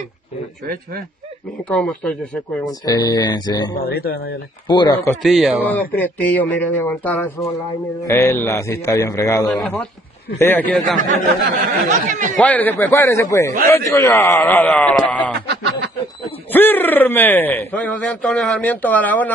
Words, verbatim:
Chué, chué. Miren cómo estoy de seco de aguantar. Sí, sí. Puras costillas. Todo prietillo, mire, de aguantar al sol. Él así está bien fregado. Sí, aquí están. Cuádrese pues, cuádrese pues. ¡Firme! Soy José Antonio Sarmiento Barahona.